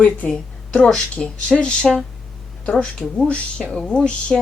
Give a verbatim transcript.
робити трошки ширше, трошки вужче, вужче.